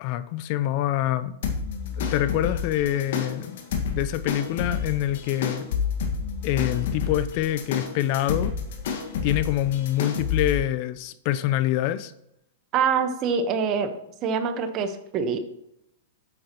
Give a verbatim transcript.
ah, ¿cómo se llamaba? ¿Te recuerdas de, de esa película en el que el tipo este que es pelado tiene como múltiples personalidades? Ah, sí, eh, se llama creo que Split.